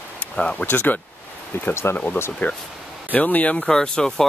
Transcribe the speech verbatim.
uh, which is good because then it will disappear. The only M car so far